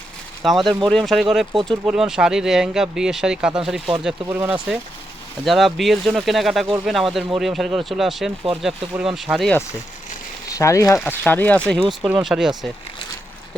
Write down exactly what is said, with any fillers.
তো আমাদের মরিয়ম শাড়ি ঘরে প্রচুর পরিমাণ শাড়ি, লেহেঙ্গা, বিয়ের শাড়ি, কাতান শাড়ি পর্যাপ্ত পরিমাণ আছে। যারা বিয়ের জন্য কেনাকাটা করবেন আমাদের মরিয়ম শাড়ি ঘরে চলে আসেন, পর্যাপ্ত পরিমাণ শাড়ি আছে, শাড়ি শাড়ি আছে, হিউজ পরিমাণ শাড়ি আছে।